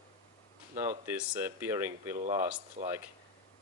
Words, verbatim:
Now this uh, bearing will last like